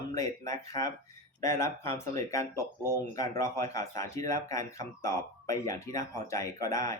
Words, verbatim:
สำเร็จนะครับได้รับความสำเร็จการตกลงการรอคอยข่าวสารที่ได้รับการคำตอบไปอย่างที่น่าพอใจก็ได้